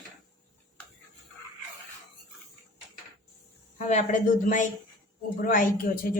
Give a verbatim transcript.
હવે આપણે દૂધમાં એક ઉભરો આવી ગયો છે,